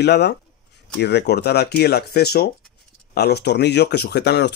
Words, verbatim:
y recortar aquí el acceso a los tornillos que sujetan a los